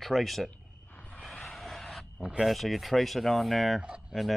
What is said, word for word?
trace it. Okay, so you trace it on there, and then